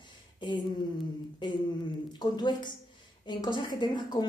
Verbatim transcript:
en, en, con tu ex, en cosas que tengas con